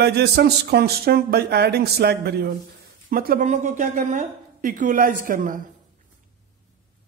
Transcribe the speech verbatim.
इक्वलाइजेशंस constant by adding slack variable, मतलब हम लोग को क्या करना है, इक्वलाइज करना है।